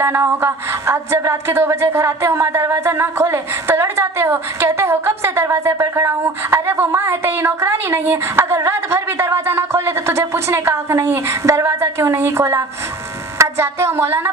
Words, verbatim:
जाना होगा। आज जब रात के दो बजे घर आते हो, माँ दरवाजा ना खोले तो लड़ जाते हो, कहते हो कब से दरवाजे पर खड़ा हूँ। अरे वो माँ है, तेरी नौकरानी नहीं है। अगर रात भर भी दरवाजा ना खोले तो तुझे पूछने का हक नहीं है दरवाजा क्यों नहीं खोला। आज जाते हो मौलाना